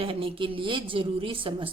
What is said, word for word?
रहने के लिए जरूरी समझते